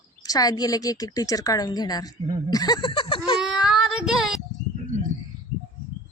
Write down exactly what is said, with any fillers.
शाळेत गेले की एक एक टीचर काढून घेणार.